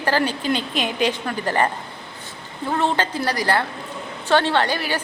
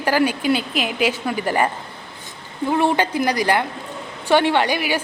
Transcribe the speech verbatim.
ಈ ಥರ ನೆಕ್ಕಿ ನೆಕ್ಕಿ ಟೇಸ್ಟ್ ನೋಡಿದ್ದಲ್ಲ ಇವಳು ಊಟ ತಿನ್ನೋದಿಲ್ಲ. ಸೊ ನೀವು ಹಳೆ ವೀಡಿಯೋಸ್